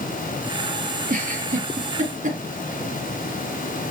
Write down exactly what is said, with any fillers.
(no speech)